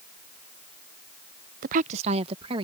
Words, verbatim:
The practiced eye of the prairie